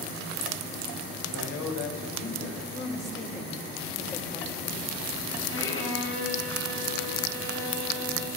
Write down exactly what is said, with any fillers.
I know that you think that. I'm sleeping.